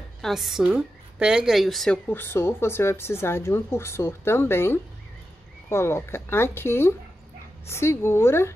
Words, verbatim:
Assim, pega aí o seu cursor, você vai precisar de um cursor também. Coloca aqui, segura